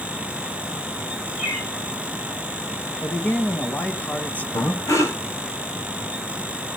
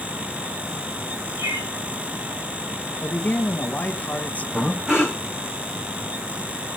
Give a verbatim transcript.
It began in a light-hearted spirit.